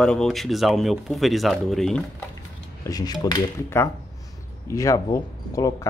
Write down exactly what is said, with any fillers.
Agora eu vou utilizar o meu pulverizador aí, pra gente poder aplicar. E já vou colocar